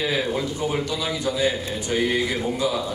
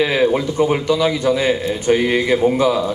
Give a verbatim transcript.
월드컵을 떠나기 전에 저희에게 뭔가